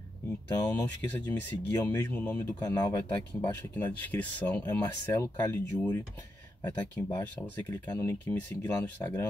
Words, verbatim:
Então não esqueça de me seguir, é o mesmo nome do canal, vai estar aqui embaixo aqui na descrição, é Marcelo Caligiuri, vai estar aqui embaixo, só você clicar no link e me seguir lá no Instagram.